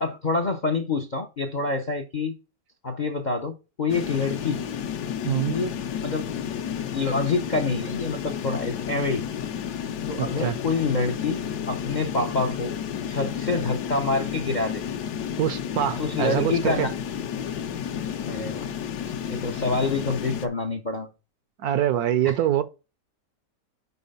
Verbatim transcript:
अब थोड़ा-सा फ़नी पूछता हूँ, ये थोड़ा ऐसा है कि आप ये बता दो, कोई एक लड़की ये मतलब लॉजिक का नहीं है, ये मतलब थोड़ा एवरी तो अगर अच्छा। कोई लड़की अपने पापा को छत से धक्का मार के गिरा दे, पुष्पा तो उस ऐसा लड़की कुछ का करके। ना अरे वाह! ये तो सवाल भी कंप्लीट करना नहीं पड़ा। अरे भाई ये तो वो